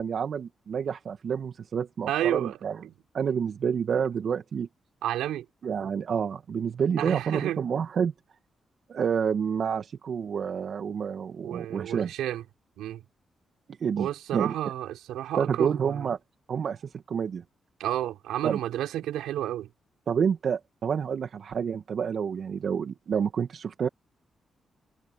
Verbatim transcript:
يعني عمل نجح في افلام ومسلسلات مؤخرا، ايوه يعني انا بالنسبه لي ده دلوقتي عالمي. يعني اه بالنسبه لي ده يعتبر رقم واحد، آه مع شيكو و- وما- و- و- وهشام. وهشام. مم. هو ال- يعني الصراحة الصراحة الثلاثه دول أكرم. هم هم اساس الكوميديا. اه عملوا طب مدرسة كده حلوة قوي. طب انت طب انا هقول لك على حاجه، انت بقى لو يعني لو لو ما كنتش شفتها